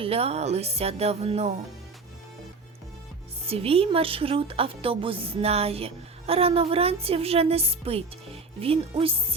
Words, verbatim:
гулялися давно. Свій маршрут автобус знає, рано вранці вже не спить, він усі